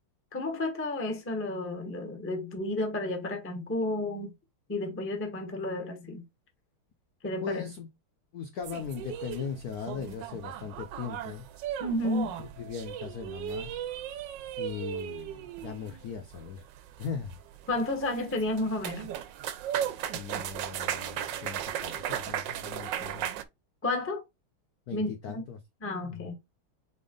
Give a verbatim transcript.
¿Cómo fue todo eso, lo, lo de tu ida para allá, para Cancún? Y después yo te cuento lo de Brasil. ¿Qué le parece? Pues buscaba mi independencia, ¿verdad? Desde hace bastante tiempo. Ujú. Vivía en casa de mamá y ya me urgía salir. ¿Cuántos años tenías más o menos? ¿Cuánto? Veintitantos. Ah, ok.